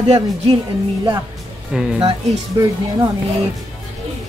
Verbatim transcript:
Ni Jill and Mila mm. na Ace Bird ni ano ni